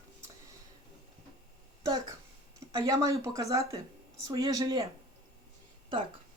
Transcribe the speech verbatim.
Так, а я маю показати своє желе. Так,